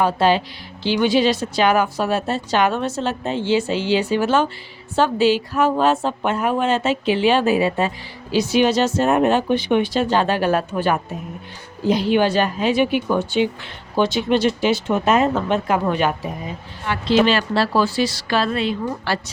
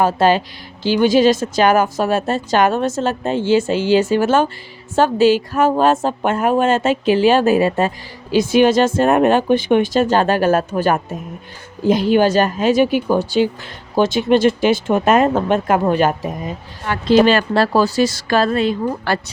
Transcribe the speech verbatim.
होता है कि मुझे जैसे चार ऑप्शन रहता है, चारों में से लगता है ये सही ये सही, मतलब सब देखा हुआ सब पढ़ा हुआ रहता है, क्लियर नहीं रहता है। इसी वजह से ना मेरा कुछ क्वेश्चन ज़्यादा गलत हो जाते हैं। यही वजह है जो कि कोचिंग कोचिंग में जो टेस्ट होता है नंबर कम हो जाते हैं। बाकी मैं अपना कोशिश कर रही हूँ अच्छा